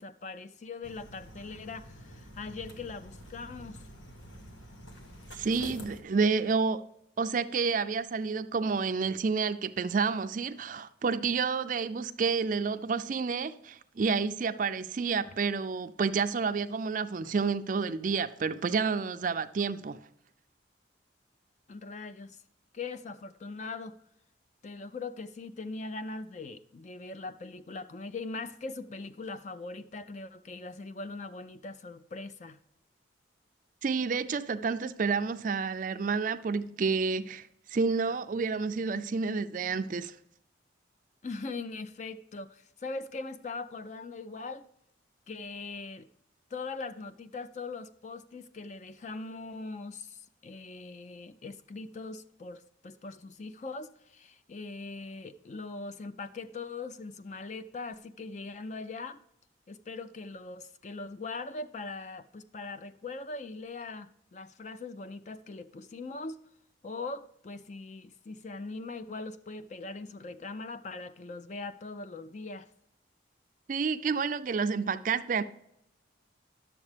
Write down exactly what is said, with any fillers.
desapareció de la cartelera ayer que la buscamos. Sí, de, de- o, o sea que había salido como en el cine al que pensábamos ir, porque yo de ahí busqué en el otro cine y ahí sí aparecía, pero pues ya solo había como una función en todo el día, pero pues ya no nos daba tiempo. Rayos, qué desafortunado. Te lo juro que sí, tenía ganas de, de ver la película con ella y más que su película favorita, creo que iba a ser igual una bonita sorpresa. Sí, de hecho hasta tanto esperamos a la hermana porque si no hubiéramos ido al cine desde antes. En efecto, ¿sabes qué? Me estaba acordando igual que todas las notitas, todos los postis que le dejamos eh, escritos por, pues, por sus hijos, eh, los empaqué todos en su maleta, así que llegando allá, espero que los, que los guarde para, pues, para recuerdo y lea las frases bonitas que le pusimos. O pues si, si se anima, igual los puede pegar en su recámara para que los vea todos los días. Sí, qué bueno que los empacaste.